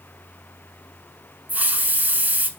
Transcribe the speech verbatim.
(no speech)